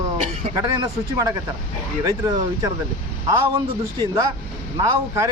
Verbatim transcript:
ಘಟನೆಯನ್ನು ಸೃಷ್ಟಿ ಮಾಡಕತ್ತಾರ ಈ ರೈತರ ವಿಚಾರದಲ್ಲಿ. ಆ ಒಂದು ದೃಷ್ಟಿಯಿಂದ ನಾವು ಕಾರ್ಯ